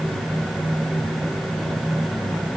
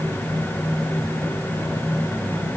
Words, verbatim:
(no speech)